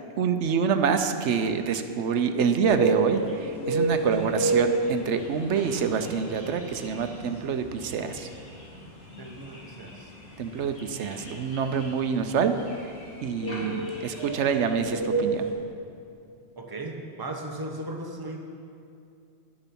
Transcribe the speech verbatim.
Un, y una más que descubrí el día de hoy es una colaboración entre Umbe y Sebastián Yatra que se llama Templo de Piseas. Templo de Piseas, un nombre muy inusual, y escúchala y ya me dices tu opinión. Ok, más, son, son propuestas muy